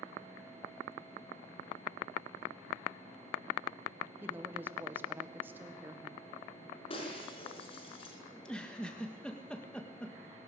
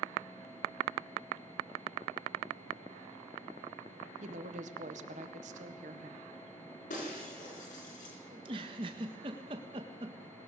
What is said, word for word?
He lowered his voice, but I could still hear him.